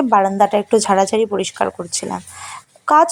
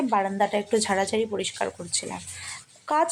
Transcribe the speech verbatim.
বারান্দাটা একটু ঝাড়াঝাড়ি পরিষ্কার করছিলাম। কাজ